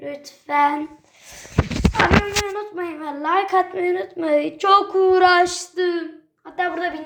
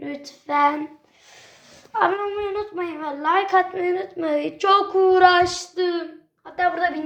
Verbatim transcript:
Lütfen abone olmayı unutmayın ve like atmayı unutmayın. Çok uğraştım. Hatta burada